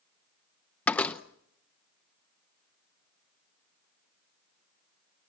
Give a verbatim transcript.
(no speech)